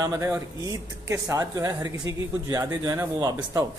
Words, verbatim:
है और ईद के साथ जो है हर किसी की कुछ यादें जो है ना वो वाबस्ता होती है।